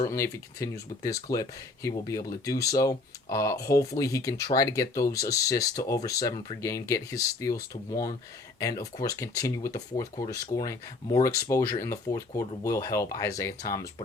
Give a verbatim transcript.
Certainly, if he continues with this clip, he will be able to do so. Uh, hopefully, he can try to get those assists to over seven per game, get his steals to one, and, of course, continue with the fourth quarter scoring. More exposure in the fourth quarter will help Isaiah Thomas.